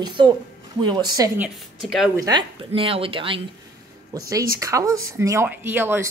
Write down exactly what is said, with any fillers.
We thought we were setting it to go with that, but now we're going with these colours, and the yellow's